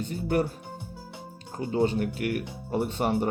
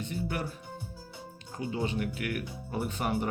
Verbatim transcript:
Зільбер, художники Олександра